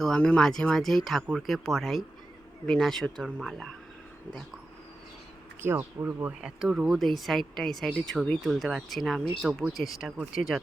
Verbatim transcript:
তো আমি মাঝে মাঝেই ঠাকুরকে পরাই বিনা সুতোর মালা। দেখো কি অপূর্ব, এত রোদ এই সাইডটা, এই সাইডে ছবি তুলতে পারছি না আমি, তবু চেষ্টা করছি যত